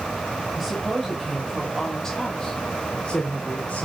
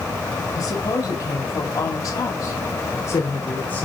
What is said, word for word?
I suppose it came from Arnold's house, said Henriette.